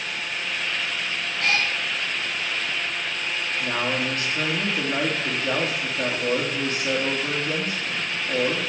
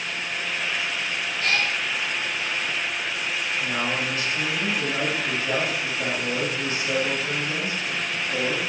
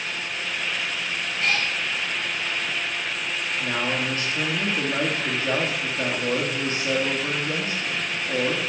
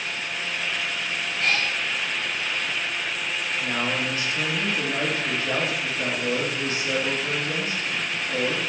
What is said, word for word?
Now, in explaining the life of the Gauss Pythagoras, we said over against it, or